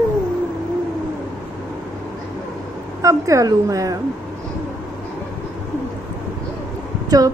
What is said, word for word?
अब क्या लूं मैं? चलो